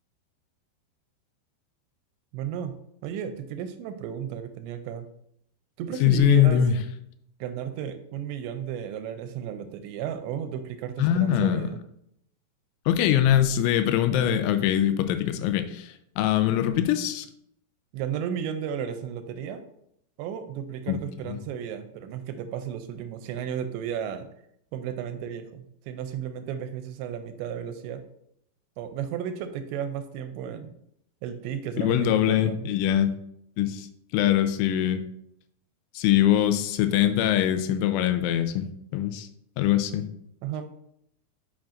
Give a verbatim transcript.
Bueno, oye, te quería hacer una pregunta que tenía acá. ¿Tú Sí, sí, dime. preferirías ganarte un millón de dólares en la lotería o duplicar tu esperanza de vida? Ah, ok, unas de pregunta de, ok, hipotéticas, ok. Ah, ¿me lo repites? ¿Ganar un millón de dólares en lotería o duplicar tu Ok. esperanza de vida? Pero no es que te pases los últimos cien años de tu vida completamente viejo, sino simplemente envejeces a la mitad de velocidad. O mejor dicho, te quedas más tiempo en el pic, que será Igual mucho tiempo, doble ¿no? y ya. Es, claro, si, si vivo setenta es ciento cuarenta y así. ¿Sabes? Algo así. Ajá.